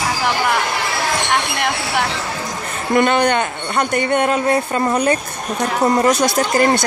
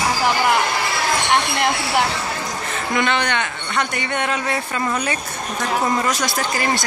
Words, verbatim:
Það var bara ekki með okkur í dag. Nú náðu þið að halda í við þær alveg fram að hálfleik og þær koma rosalega sterkir inn í